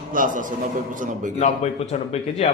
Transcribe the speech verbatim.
Plus আছে, নব্বই পঁচানব্বই নব্বই পঁচানব্বই কেজি।